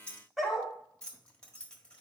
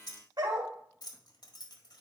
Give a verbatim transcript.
(no speech)